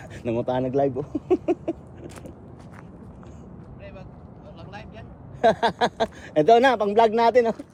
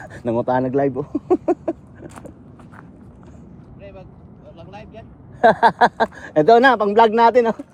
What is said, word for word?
Nanguta nag-live oh. Pre, mag live yan. Ito na, pang vlog natin oh.